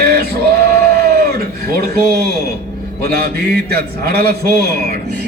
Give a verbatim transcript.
सोड सोडतो, पण आधी त्या झाडाला सोड.